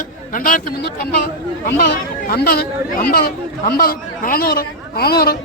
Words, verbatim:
രണ്ടായിരത്തി മുന്നൂറ്റി അമ്പത് അമ്പത് അമ്പത് അമ്പത് അമ്പത് നാനൂറ് നാനൂറ്